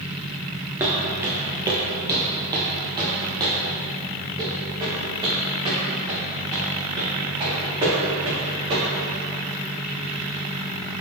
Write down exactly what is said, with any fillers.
(no speech)